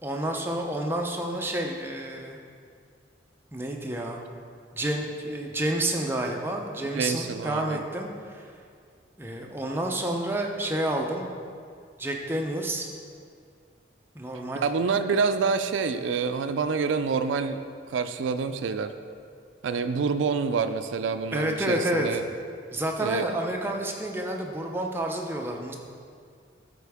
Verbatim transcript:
Ondan sonra ondan sonra şey e, neydi ya? Cem, e, Jameson galiba. Jameson devam ettim. E, ondan sonra şey aldım. Jack Daniels. Normal. Ya bunlar biraz daha şey, e, hani bana göre normal karşıladığım şeyler. Hani bourbon var mesela bunların Evet evet içerisinde. evet. Zaten aynen E, Amerikan viskinin genelde bourbon tarzı diyorlar.